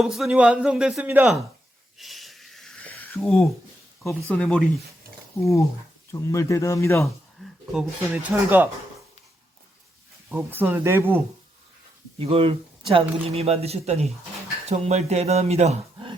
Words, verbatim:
거북선이 완성됐습니다. 오, 거북선의 머리. 오, 정말 대단합니다. 거북선의 철갑, 거북선의 내부, 이걸 장군님이 만드셨다니 정말 대단합니다.